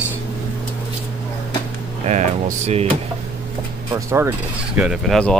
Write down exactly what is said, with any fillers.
And we'll see if our starter gets good. If it has a lot